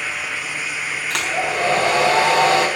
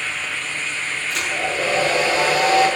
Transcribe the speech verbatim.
(no speech)